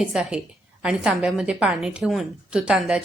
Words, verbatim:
आहे आणि तांब्यामध्ये पाणी ठेवून तो तांदळाची